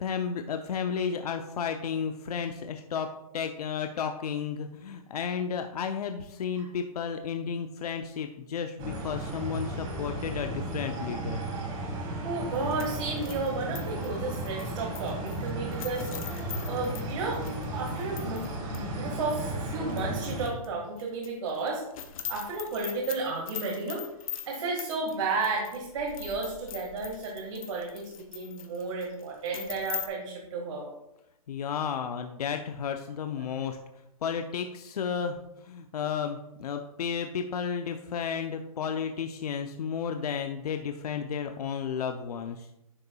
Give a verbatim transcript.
Fam- uh, families are fighting, friends stop tech, uh, talking, and uh, I have seen people ending friendship just because someone supported a different leader. Oh God, same here. One of my closest friends stopped talking to me because, um, you know, after a mo- you know, for a few months she stopped talking to me because after a political argument, you know, I felt so bad. We spent years together, and suddenly politics became more important than our friendship to her. Yeah, that hurts the most. Politics, uh, uh, uh, pe- people defend politicians more than they defend their own loved ones.